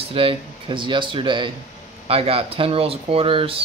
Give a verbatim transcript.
today because yesterday I got ten rolls of quarters,